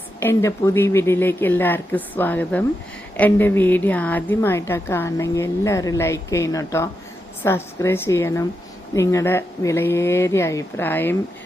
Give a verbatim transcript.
എൻ്റെ പുതിയ വീഡിയോയിലേക്ക് എല്ലാവർക്കും സ്വാഗതം. എൻ്റെ വീഡിയോ ആദ്യമായിട്ടാണ് കാണണമെങ്കിൽ എല്ലാവരും ലൈക്ക് ചെയ്യണം കേട്ടോ, സബ്സ്ക്രൈബ് ചെയ്യണം. നിങ്ങളുടെ വിലയേറിയ അഭിപ്രായം